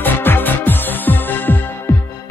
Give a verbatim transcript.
(no speech)